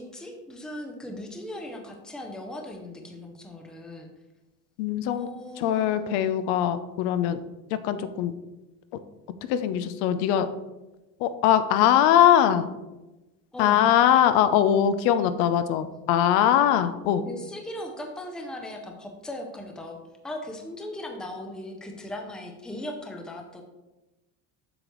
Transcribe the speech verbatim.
있지? 무슨 그 류준열이랑 같이 한 영화도 있는데 김성철은. 김성철 배우가 그러면 약간 조금 어, 어떻게 생기셨어? 네가 어, 아, 아, 아, 어. 아, 어, 어, 기억났다, 맞아. 아, 그 어, 슬기로운 깜빵 생활에 약간 법자 역할로 나온, 아, 그 송중기랑 나오는 그 드라마의 게이 역할로 나왔던